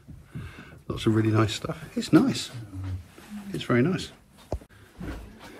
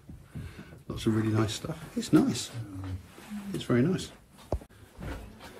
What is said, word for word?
Lots of really nice stuff. It's nice. It's very nice.